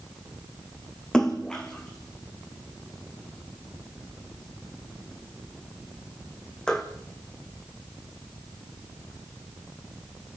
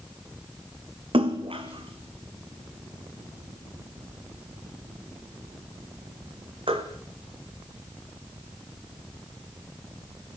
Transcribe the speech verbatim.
(no speech)